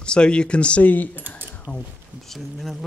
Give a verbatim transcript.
So you can see, I'll zoom in a little.